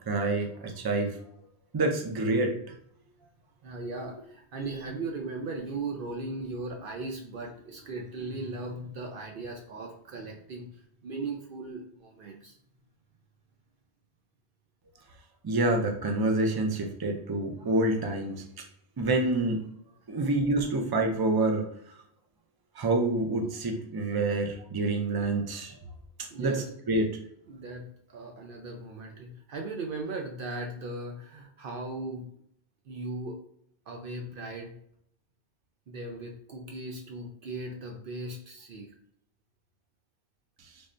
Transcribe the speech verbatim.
cry, achieve. That's great. Uh, yeah, and have you remember you rolling your eyes but secretly loved the ideas of collecting meaningful moments? Yeah, the conversation shifted to old times when we used to fight over how would sit where during lunch. That's Yes, great. that uh, another moment. Have you remembered that the how you away bride them with cookies to get the best seat?